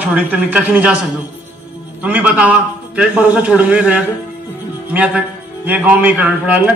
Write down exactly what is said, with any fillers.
छोड़ी तो मैं कहीं नहीं जा सकता। तुम ही बतावा क्या भरोसा छोड़ूंगी दया के मैं तक ये गांव में ही करण पड़ा